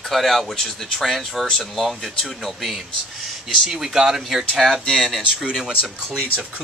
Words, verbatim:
cut out, which is the transverse and longitudinal beams. You see we got them here tabbed in and screwed in with some cleats of